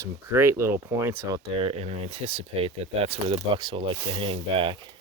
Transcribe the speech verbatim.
some great little points out there, and I anticipate that that's where the bucks will like to hang back.